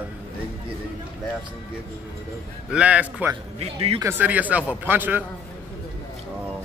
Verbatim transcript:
They can get their laughs and giggles or whatever. Last question. Do, do you consider yourself a puncher? Um,